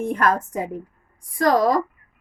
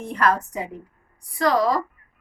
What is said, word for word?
we have studied. So